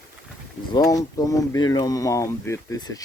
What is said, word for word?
з автомобілем МАМ дві тисячі